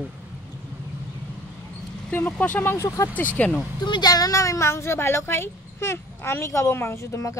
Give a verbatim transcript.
তুই আমার কষা মাংস খাচ্ছিস কেন? তুমি জানো না আমি মাংস ভালো খাই। হুম, আমি খাবো মাংস, তোমাকে